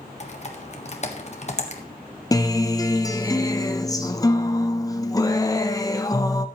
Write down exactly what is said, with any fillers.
It's a long way home.